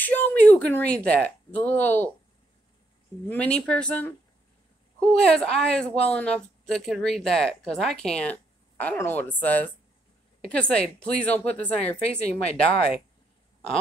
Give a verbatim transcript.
Show me who can read that. The little mini person. Who has eyes well enough that can read that? Because I can't. I don't know what it says. It could say, please don't put this on your face or you might die.